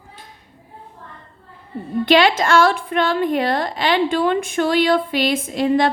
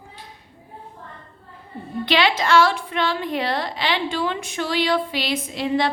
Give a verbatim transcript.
Get out from here and don't show your face in the